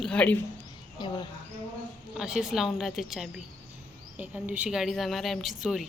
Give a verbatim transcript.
गाडी हे बघा अशीच लावून राहते चाबी. एखाद्या दिवशी गाडी जाणार आहे आमची चोरी.